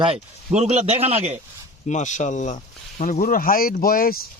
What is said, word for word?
ভাই গরুগুলা দেখান আগে। মাশাআল্লাহ, মানে গরুর হাইট বয়স